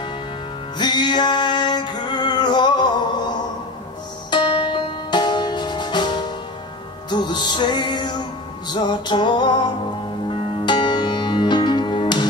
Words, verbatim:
The anchor holds, though the sails are torn.